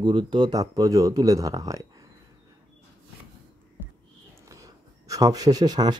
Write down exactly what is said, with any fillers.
গুরুত্ব তাৎপর্য তুলে ধরা হয়। সবশেষে সাংস্কৃতিক